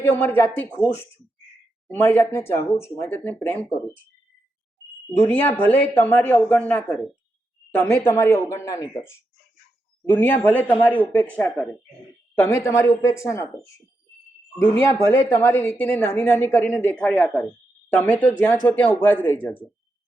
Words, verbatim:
કે હું મારી જાતથી ખુશ છું, હું મારી જાતને ચાહું છું, મારી જાતને પ્રેમ કરું છું. દુનિયા ભલે તમારી અવગણના કરે, તમે તમારી અવગણના નહીં કરશો. દુનિયા ભલે તમારી ઉપેક્ષા કરે, તમે તમારી ઉપેક્ષા ના કરશો. દુનિયા ભલે તમારી રીતિને નાની નાની કરીને દેખાડ્યા કરે, તમે તો જ્યાં છો ત્યાં ઉભા જ રહી જજો.